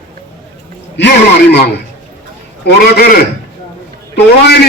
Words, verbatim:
ये हमारी मांग है। और अगर तोड़ा ही नहीं